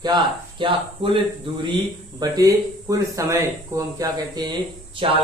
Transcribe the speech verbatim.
क्या क्या कुल दूरी बटे कुल समय को हम क्या कहते हैं, चाल